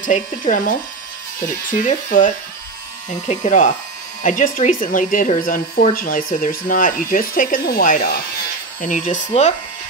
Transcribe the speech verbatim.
Take the Dremel, put it to their foot, and kick it off. I just recently did hers, unfortunately, so there's not, you just taken the white off. And you just look,